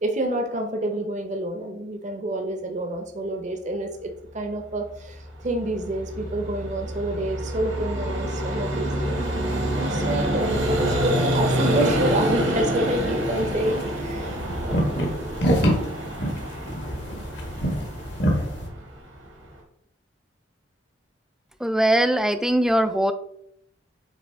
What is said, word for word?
If you're not comfortable going alone, I mean, you can go always alone on solo dates, and it's it's kind of a thing these days. People going on solo dates, solopreneurs, and all these things. So yeah, so asking question, I mean, that's what I keep on saying. Well, I think your whole